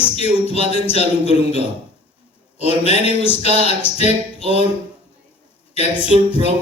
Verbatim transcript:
इसके उत्पादन चालू करूंगा और मैंने उसका एक्सट्रैक्ट और कैप्सूल फ्रॉम